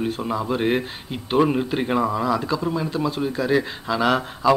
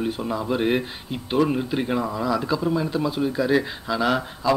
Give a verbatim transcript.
சொல்லி சொன்ன அவரு இத்தோடு நிறுத்திருக்கலாம். ஆனா அதுக்கப்புறமா என்ன தெரியுமா சொல்லியிருக்காரு, ஆனா